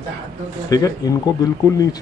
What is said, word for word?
ठीक है, इनको बिल्कुल नीचे